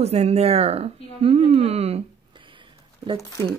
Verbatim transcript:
in there. Hmm. Let's see.